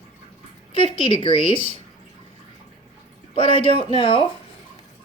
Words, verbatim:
fifty degrees, but I don't know.